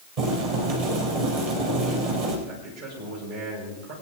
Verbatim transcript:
Factory Trestle was a man